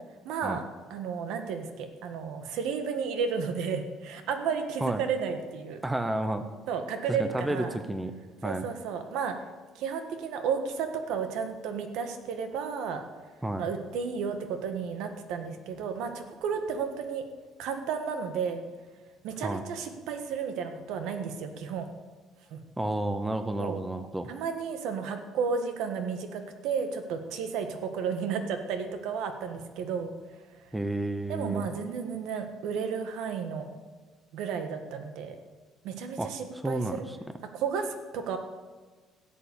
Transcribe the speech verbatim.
まあ、あの、なんていうんですっけ、あの、スリーブに入れるので、あんまり気づかれないっていう。ああ、まあ、そう、隠れるから。確かに食べるときに。そうそうそう。まあ、基本的な大きさとかをちゃんと満たしてれば、まあ、売っていいよってことになってたんですけど、まあ、チョコクロって本当に簡単なので、めちゃめちゃ失敗するみたいなことはないんですよ、基本。ああ、なるほど、なるほど、なるほど。たまにその発酵時間が短くて、ちょっと小さいチョコクロになっちゃったりとかはあったんですけど、へでもまあ全然全然売れる範囲のぐらいだったので、めちゃめちゃ失敗する。あ、焦がすとか